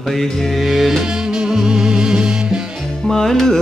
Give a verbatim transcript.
ไปเห็นไม้เลือก